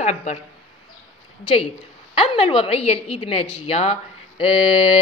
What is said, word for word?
تعبر. جيد. أما الوضعية الإدماجية